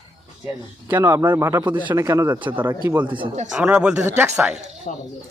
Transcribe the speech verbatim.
কেন আপনার ভাটা প্রতিষ্ঠানে কেন যাচ্ছে তারা, কি বলতেছে? আমরা বলতেছে ট্যাক্স চাই,